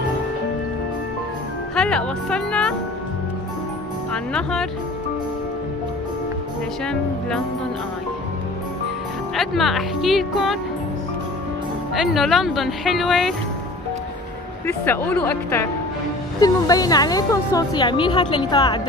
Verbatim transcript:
هلا وصلنا على النهر لجنب لندن آي. قد ما احكي لكم انه لندن حلوة لسه قولوا اكتر. مبين عليكم صوتي عميل هات لاني طالعة